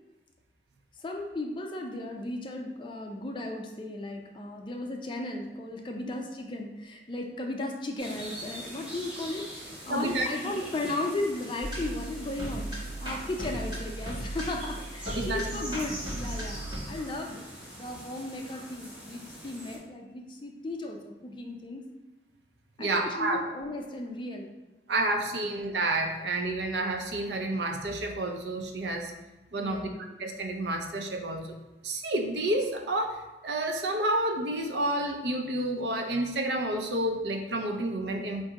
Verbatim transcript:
Some peoples are there which are uh, good, I would say. Like uh, there was a channel called Kavita's Chicken, like Kavita's Chicken. I, uh, what do you call it? Uh, I can't pronounce it rightly. What is going on? Uh, kitchen, I would say, yes. It was so good. Yeah, yeah. I love the homemaker things which she make, like which she teach also cooking things. I Yeah, think I she is have. honest and real. I have seen that, and even I have seen her in MasterChef also. She has one of the contestant in MasterChef also. See, these are uh, somehow these all YouTube or Instagram also like promoting women